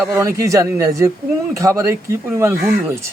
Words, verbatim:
আবার অনেকেই জানি না যে কোন খাবারে কি পরিমাণ গুণ রয়েছে।